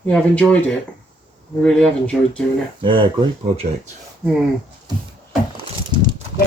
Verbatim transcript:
Yeah, I've enjoyed it. I really have enjoyed doing it. Yeah, great project. Mm.